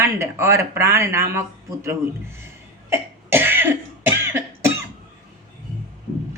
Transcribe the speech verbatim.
अंड और प्राण नामक पुत्र हुए।